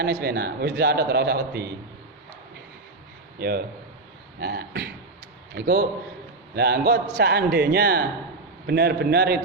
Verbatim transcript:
Kan wis penak, wis dicatet ora usah wedi. Yo. Nah, iku lah engko seandainya benar-benar itu